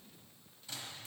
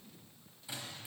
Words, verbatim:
(no speech)